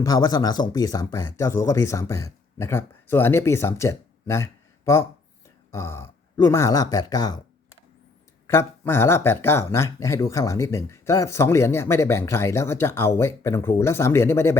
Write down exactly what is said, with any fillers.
พาวาสนาส่งปีสามแปดเจ้าสัวก็ปีสามแปดนะครับส่วนอันนี้ปีสามเจ็ดนะเพราะรุ่นมหาราชแปดเก้าครับมหาราชแปดเก้านะให้ดูข้างหลังนิดหนึ่งถ้าสองเหรียญเนี่ยไม่ได้แบ่งใครแล้วก็จะเอาไว้เป็นครูแล้วสามเหรียญนี่ไม่ได้แบ่ง